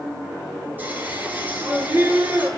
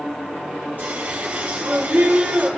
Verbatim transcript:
(no speech)